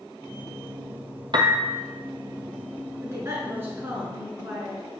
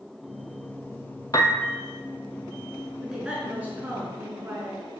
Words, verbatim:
The utmost calm required.